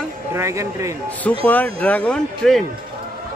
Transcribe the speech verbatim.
Dragon train, super dragon train.